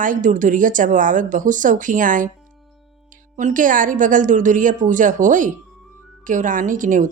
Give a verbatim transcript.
Mic दुरदुरिया चबवावे बहुत शौखियाँ। उनके आरी बगल दुरदुरिया पूजा होई केवरानी के न्योता